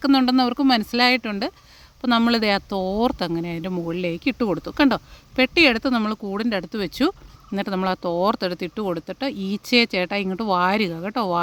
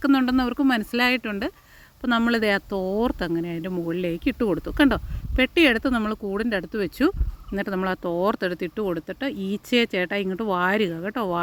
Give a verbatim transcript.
കിടക്കുന്നുണ്ടെന്ന് അവർക്ക് മനസ്സിലായിട്ടുണ്ട്. അപ്പോൾ നമ്മളിത് ആ തോർത്ത് അങ്ങനെ അതിൻ്റെ മുകളിലേക്ക് ഇട്ട് കൊടുത്തു. കണ്ടോ, പെട്ടിയെടുത്ത് നമ്മൾ കൂടിൻ്റെ അടുത്ത് വെച്ചു. എന്നിട്ട് നമ്മൾ ആ തോർത്തെടുത്ത് ഇട്ട് കൊടുത്തിട്ട് ഈച്ചയെ ചേട്ടാ ഇങ്ങോട്ട് വാരുക കേട്ടോ.